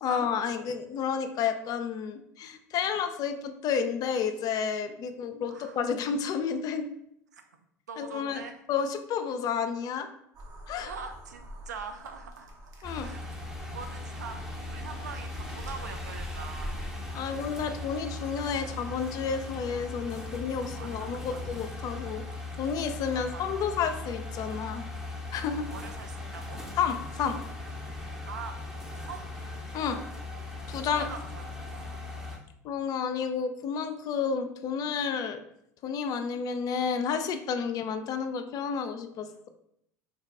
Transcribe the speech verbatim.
아 아니 그 그러니까 약간 테일러 스위프트인데 이제 미국 로또까지 당첨이 된 너무 요즘에 좋은데? 너 슈퍼 부자 아니야? 진짜. 응. 뭐든지 다 돈 한 방에 다 돈하고 연결된다. 아 근데 돈이 중요해. 자본주의 사회에서는 돈이 없으면 아무것도 못하고 돈이 있으면 섬도 살 수 있잖아. 뭐를 살 수 있다고? 섬, 섬. 아, 섬? 응. 부자 섬에만 살고 싶어? 그런 거 아니고 그만큼 돈을 돈이 많으면은 할 수 있다는 게 많다는 걸 표현하고 싶었어.